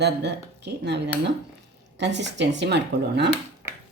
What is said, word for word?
ಅದಕ್ಕೆ ನಾವಿದನ್ನು ಕನ್ಸಿಸ್ಟೆನ್ಸಿ ಮಾಡ್ಕೊಳ್ಳೋಣ.